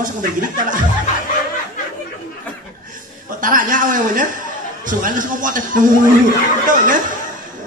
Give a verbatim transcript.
Sa kung may ginig ka na. O tara niya, away mo niya. Sungan na sa kumpute. Ito niya.